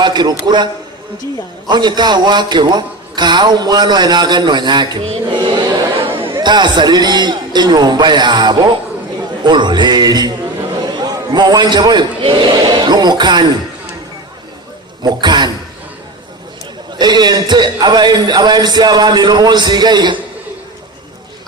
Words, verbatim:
wake rukura onye ta wake wa ka umwana enaga no nyake ta sariri enyomba yabo ololeri mo wanje boyo no mukani mukani egente aba aba M C abami no bonsiga iga